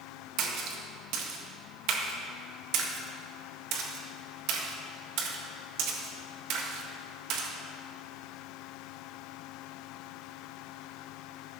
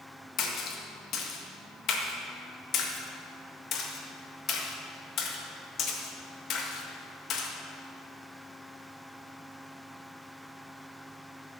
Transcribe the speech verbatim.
(no speech)